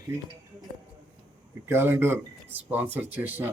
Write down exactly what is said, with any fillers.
ఈ calendar sponsor చేసిన